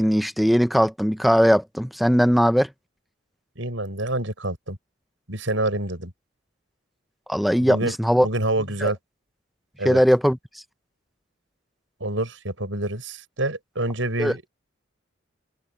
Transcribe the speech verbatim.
İşte yeni kalktım, bir kahve yaptım. Senden ne haber? İyiyim ben de anca kalktım. Bir seni arayayım dedim. Vallahi iyi Bugün yapmışsın. Hava bugün hava güzel. bir Evet, şeyler yapabiliriz. olur yapabiliriz. De önce Böyle bir